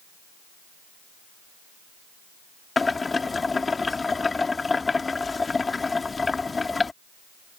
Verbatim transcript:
(no speech)